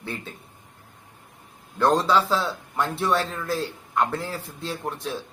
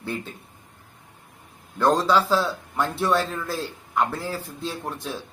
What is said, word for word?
വീട്ടിൽ. ലോഹിദാസ് മഞ്ജു വാര്യരുടെ അഭിനയ സിദ്ധിയെക്കുറിച്ച്